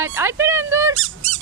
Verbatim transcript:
Alperen dur.